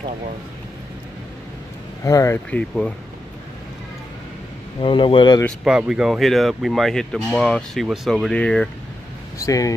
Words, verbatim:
Alright, people. I don't know what other spot we gonna hit up. We might hit the mall, see what's over there. See any